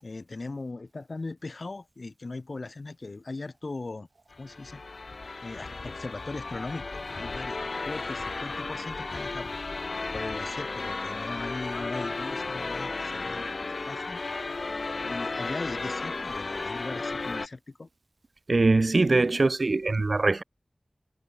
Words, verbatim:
Eh, tenemos, está tan despejado eh, que no hay poblaciones, que hay harto, ¿cómo se dice? Eh, observatorio astronómico, hay varios, creo que el cincuenta por ciento está acá, por el desierto, porque no hay, no hay luz, no hay, se ve el espacio, y allá hay desierto, bueno, hay lugares así como desérticos. Eh, sí, de hecho, sí, en la región